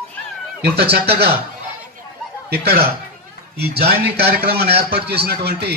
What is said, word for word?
ఇంత చక్కగా ఇక్కడ ఈ జాయినింగ్ కార్యక్రమాన్ని ఏర్పాటు చేసినటువంటి